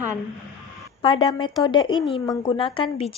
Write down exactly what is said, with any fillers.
Pada metode ini menggunakan biji